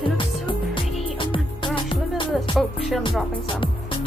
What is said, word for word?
It looks so pretty. Oh my gosh, look at this. Oh shit, I'm dropping some.